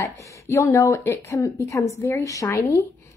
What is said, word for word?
You'll know it com becomes very shiny